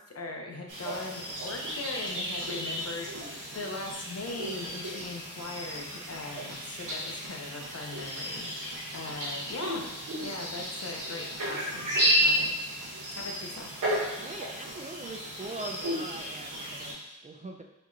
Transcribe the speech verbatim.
or had gone to work there and they had remembered their last name and she inquired. Uh, so that was kind of a fun memory. Uh, yeah, yeah, that's a great question. How about yourself? Yeah, I think it was cool.